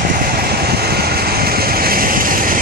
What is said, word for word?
(no speech)